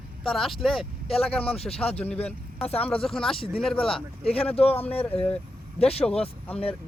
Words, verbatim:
তারা আসলে এলাকার মানুষের সাহায্য নেবেন। আচ্ছা, আমরা যখন আসি দিনের বেলা, এখানে তো আপনার দেড়শো গজ আপনার